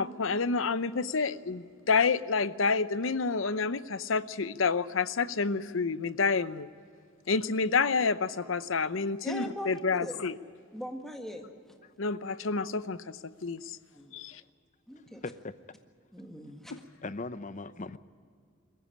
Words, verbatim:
point. I don't know. I'm person die like die. The me no onyame kasa to that wo kasa che me free me die mu. Enti me die ya pasa pasa. Me enti be brasi. Bompa ye. No, but choma so from kasa please. Okay. And no mama mama.